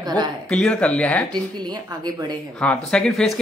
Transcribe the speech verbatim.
करा है, क्लियर कर लिया है, रूटीन के लिए आगे बढ़े हैं। हाँ, तो सेकंड फेज